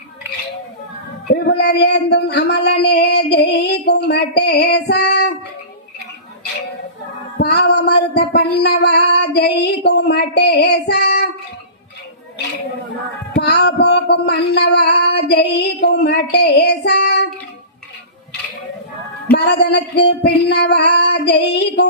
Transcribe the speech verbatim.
விபுலரேந்தும் அமலனே ஜெய் கும்பட்டேசா பாவமருத பன்னவா ஜெய் கும்பட்டேசா பாவபோக்கும் மன்னவா ஜெய் கும்பட்டேசா பரதனுக்கு பின்னவா ஜெய்